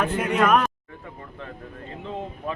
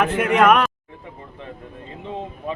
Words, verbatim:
ಆಶ್ಚರ್ಯ. ಇನ್ನೂ